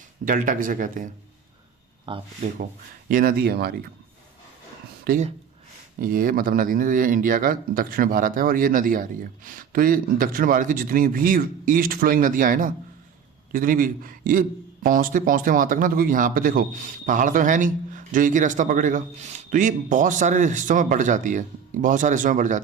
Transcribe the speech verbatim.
Delta किसे कहते हैं? आप देखो ये नदी है हमारी, ठीक है, ये मतलब नदी ने ये इंडिया का दक्षिण भारत है और ये नदी आ रही है। तो ये दक्षिण भारत की जितनी भी ईस्ट फ्लोइंग नदियाँ हैं ना, जितनी भी, ये पहुँचते पहुँचते वहाँ तक ना, तो क्योंकि यहाँ पे देखो पहाड़ तो है नहीं जो एक ही रास्ता पकड़ेगा, तो ये बहुत सारे हिस्सों में बढ़ जाती है, बहुत सारे हिस्सों में बढ़ जाती है।